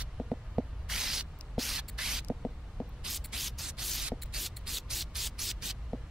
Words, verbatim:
(no speech)